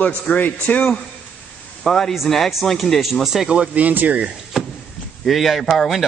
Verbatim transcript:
Looks great too. Body's in excellent condition. Let's take a look at the interior. Here you got your power window.